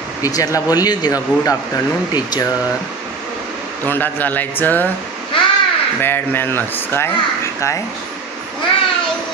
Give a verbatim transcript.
टीचरला बोलली होती का गुड आफ्टरनून टीचर? तोंडात घालायचं बॅड मॅनर्स. काय काय